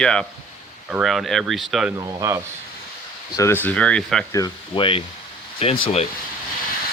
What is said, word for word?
gap around every stud in the whole house. So this is a very effective way to insulate.